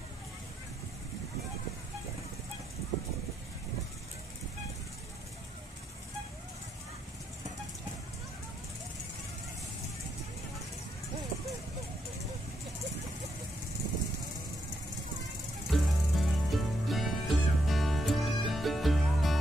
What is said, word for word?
(no speech)